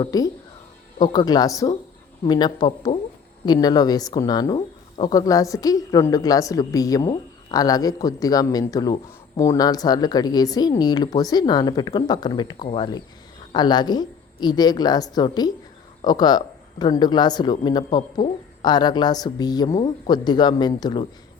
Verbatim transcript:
తోటి ఒక గ్లాసు మినప్పప్పు గిన్నెలో వేసుకున్నాను. ఒక గ్లాసుకి రెండు గ్లాసులు బియ్యము, అలాగే కొద్దిగా మెంతులు మూడు నాలుగు సార్లు కడిగేసి నీళ్లు పోసి నానబెట్టుకొని పక్కన పెట్టుకోవాలి. అలాగే ఇదే గ్లాస్ తోటి ఒక రెండు గ్లాసులు మినప్పప్పు, అర గ్లాసు బియ్యము, కొద్దిగా మెంతులు